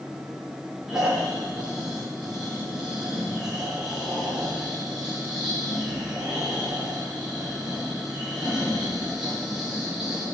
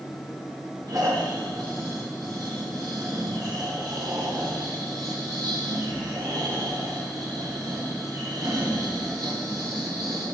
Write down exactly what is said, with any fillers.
(no speech)